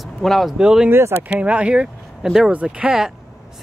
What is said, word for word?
When I was building this, I came out here and there was a cat